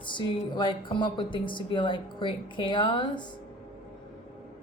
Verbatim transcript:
to like come up with things to be like create chaos.